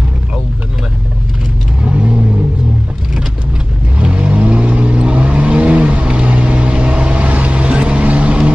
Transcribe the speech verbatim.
Oh,ขึ้นมา